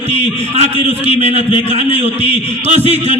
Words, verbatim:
आखिर उसकी मेहनत बेकार नहीं होती। कोशिश